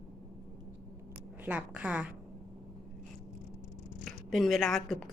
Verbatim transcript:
หลับค่ะเป็นเวลาเกือบ